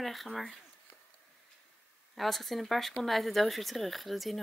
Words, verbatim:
Leggen maar. Hij was echt in een paar seconden uit de doos weer terug. Dat doet hij nooit.